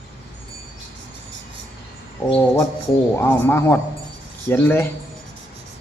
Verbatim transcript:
โอวัดโพเอามาหอดเขียนเลย